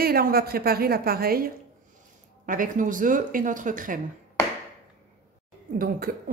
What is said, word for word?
Et là, on va préparer l'appareil avec nos œufs et notre crème. Donc,